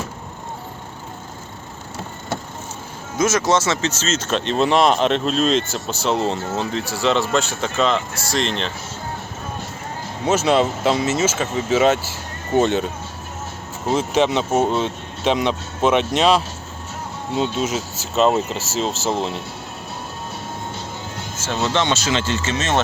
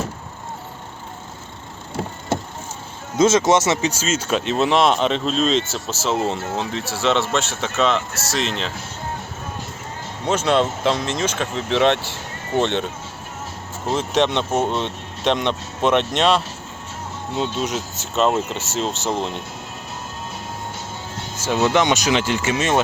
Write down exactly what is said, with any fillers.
Дуже класна підсвітка, і вона регулюється по салону. Вон, дивіться, зараз бачите, така синя. Можна там в менюшках вибирати колір. Коли темна, темна пора дня, ну дуже цікаво і красиво в салоні. Це вода, машина тільки мила.